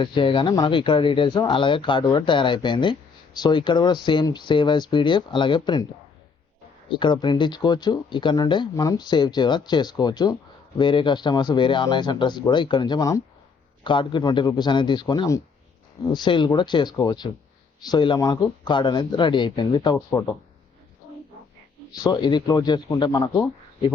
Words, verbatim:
చేయగానే మనకు ఇక్కడ డీటెయిల్స్ అలాగే కార్డు కూడా తయారైపోయింది. సో ఇక్కడ కూడా సేమ్ సేవ్ యాజ్ పీడిఎఫ్ అలాగే ప్రింట్, ఇక్కడ ప్రింట్ ఇచ్చుకోవచ్చు, ఇక్కడ నుండే మనం సేవ్ చేయ చేసుకోవచ్చు. వేరే కస్టమర్స్ వేరే ఆన్లైన్ సెంటర్స్ కూడా ఇక్కడ నుంచి మనం కార్డ్కి ట్వంటీ రూపీస్ అనేది తీసుకొని సేల్ కూడా చేసుకోవచ్చు. సో ఇలా మనకు కార్డ్ అనేది రెడీ అయిపోయింది వితౌట్ ఫోటో. సో ఇది క్లోజ్ చేసుకుంటే మనకు